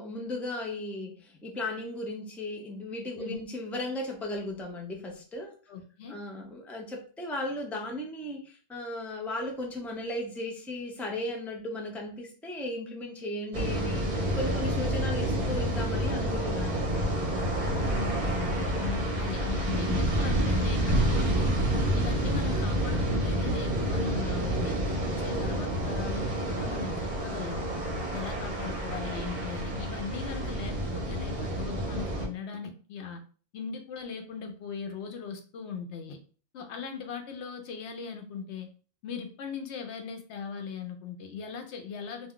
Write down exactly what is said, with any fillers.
ముందుగా ఈ, ఈ ప్లానింగ్ గురించి, ఇది వీటి హుహు. గురించి వివరంగా చెప్పగలుగుతామండి ఫస్ట్. ఓకే. ఆహ్, ఆహ్, చెప్తే వాళ్ళు దానిని ఆహ్, వాళ్ళు కొంచెం అనలైజ్ జేసి, సరే అన్నట్టు మనకనిపిస్తే ఇంప్లిమెంట్ చేయండి అని కొన్ని కొన్ని సూచనలిస్తూ ఇద్దామని అనుకుంటున్నానండి. ఓకే. అదే అదండి. ఎందుకంటే ఇప్పుడు ఇవన్నీ మనం కాపాడుకుంటేనే మనం ముందుకు వచ్చే తర్వాత తరాలకు కూడా మనం చెప్పగలం. ఎలా కాపాడుకోవాలి ఏంటి అని. ఇవన్నీ గనుక లేకపోతే రేపటి రోజు మనకి తినడానికి ఆహ్, తిండి కూడా లేకుండా పోయే రోజులొస్తూ ఉంటాయి. సో, అలాంటి వాటిల్లో చేయాలి అనుకుంటే మీరిప్పటి నుంచే అవేర్‌నెస్ తేవాలి అనుకుంటే ఎలా చే ఎలాగ